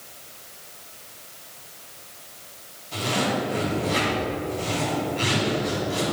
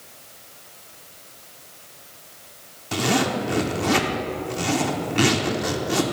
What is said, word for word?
(no speech)